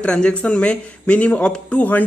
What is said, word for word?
transaction में minimum up to